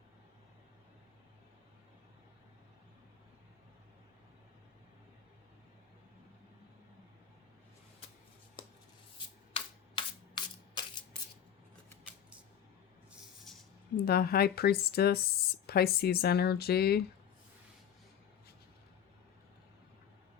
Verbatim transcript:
The High Priestess, Pisces energy.